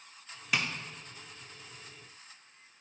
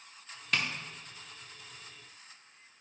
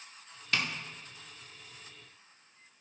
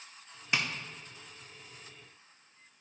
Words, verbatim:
(no speech)